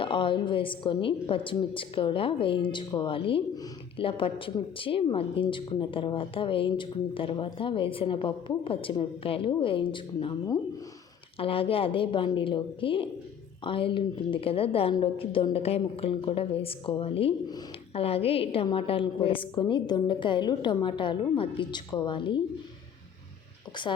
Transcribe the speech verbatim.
Oil వేసుకొని పచ్చిమిర్చి కూడా వేయించుకోవాలి. ఇలా పచ్చిమిర్చి మగ్గించుకున్న తర్వాత వేయించుకున్న తర్వాత వేరుశనగపప్పు పచ్చిమిరపకాయలు వేయించుకున్నాము. అలాగే అదే బాండీలోకి ఆయిల్ ఉంటుంది కదా, దానిలోకి దొండకాయ ముక్కలను కూడా వేసుకోవాలి. అలాగే ఈ టమాటాలను వేసుకొని దొండకాయలు టమాటాలు మగ్గించుకోవాలి. ఒకసారి